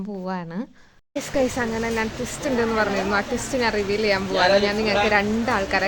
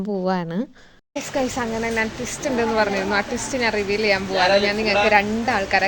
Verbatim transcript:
പോവാണ്. ഗൈസ്, അങ്ങനെ ഞാൻ ട്വിസ്റ്റ് ഉണ്ടെന്ന് പറഞ്ഞിരുന്നു. ആ ട്വിസ്റ്റ് ഞാൻ റിവീൽ ചെയ്യാൻ പോവാണ്. ഞാൻ നിങ്ങൾക്ക് രണ്ടാൾക്കാരെ